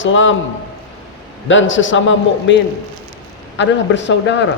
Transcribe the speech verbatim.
Islam dan sesama mukmin adalah bersaudara.